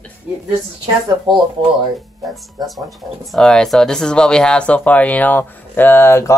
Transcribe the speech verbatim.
There's a chance to pull a full art. That's that's one chance. Alright, so this is what we have so far, you know. Uh,